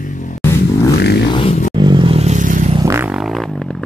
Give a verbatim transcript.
(no speech)